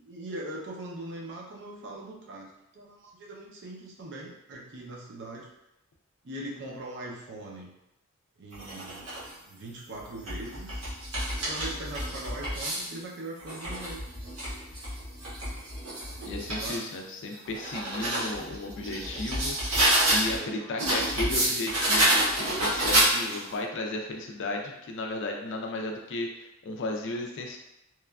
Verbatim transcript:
E eu tô falando do Neymar como eu falo do Trask. Então é uma vida muito simples também, aqui na cidade. E ele compra um iPhone em vinte e quatro vezes. Quando ele terminar de pagar o iPhone, ele vai querer o iPhone de novo. E é sempre isso, né? Sempre perseguindo um objetivo e acreditar que aquele objetivo que ele consegue vai trazer a felicidade, que na verdade nada mais é do que um vazio existencial.